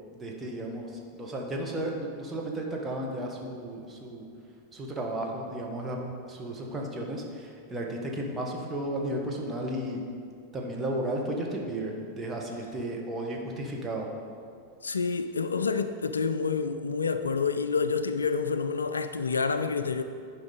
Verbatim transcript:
de este, digamos, o sea, ya no, se, no solamente destacaban ya su, su, su trabajo, digamos, la, su, sus canciones. El artista que más sufrió a nivel personal y también laboral fue Justin Bieber, de así este odio injustificado. Sí, o sea que estoy muy, muy de acuerdo y lo de Justin Bieber es un fenómeno a estudiar a mi criterio.